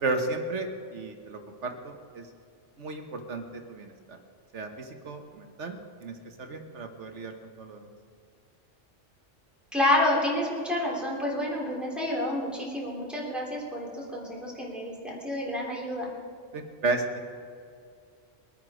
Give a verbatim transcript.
Pero siempre, y te lo comparto, es muy importante tu bienestar, sea físico o mental, tienes que estar bien para poder lidiar con todo lo demás. Claro, tienes mucha razón. Pues bueno, pues me has ayudado muchísimo. Muchas gracias por estos consejos que me diste. Han sido de gran ayuda. Sí, gracias a ti.